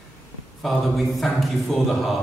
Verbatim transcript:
Father, we thank you for the harvest.